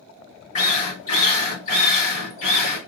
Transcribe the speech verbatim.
(no speech)